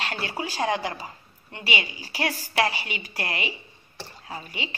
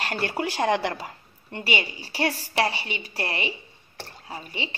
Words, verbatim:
ندير كلش على ضربه. ندير الكاس تاع الحليب تاعي هاوليك